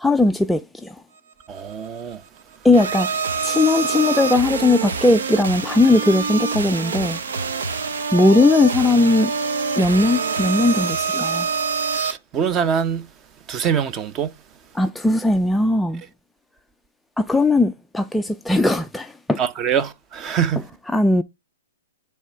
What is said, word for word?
하루 종일 집에 있기요. 오. 이게 약간 친한 친구들과 하루 종일 밖에 있기라면 당연히 그걸 선택하겠는데 모르는 사람 몇 명? 몇 명 정도 있을까요? 모르는 사람이 한 두세 명 정도? 아, 두세 명? 아, 그러면 밖에 있어도 될 것 같아요. 아, 그래요? 한